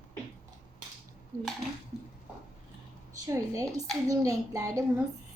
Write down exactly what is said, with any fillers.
Şöyle istediğim renklerde bunu